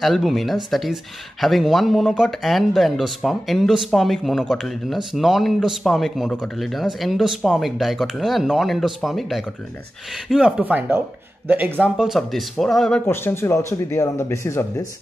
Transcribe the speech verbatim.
albuminous, that is having one monocot and the endosperm, endospermic monocotyledonous, non-endospermic monocotyledonous, endospermic dicotyledonous, and non-endospermic dicotyledonous. You have to find out the examples of these four. However, questions will also be there on the basis of this.